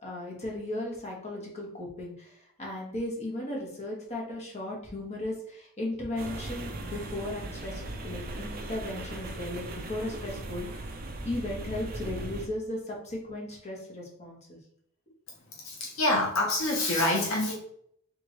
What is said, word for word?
Uh, it's a real psychological coping. And there's even a research that a short humorous intervention before and stress like intervention is there like before a stressful event helps reduces the subsequent stress responses. Yeah, absolutely right. And